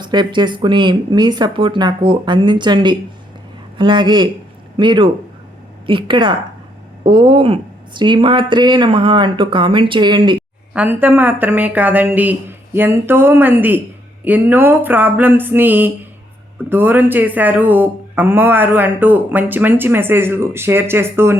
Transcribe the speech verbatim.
Subscribe చేసుకుని మీ support నాకు అందించండి. అలాగే మీరు ఇక్కడ ఓం శ్రీమాత్రే నమః అంటూ కామెంట్ చేయండి. అంత మాత్రమే కాదండి, ఎంతోమంది ఎన్నో ప్రాబ్లమ్స్ని దూరం చేశారు అమ్మవారు అంటూ మంచి మంచి మెసేజ్లు షేర్ చేస్తూ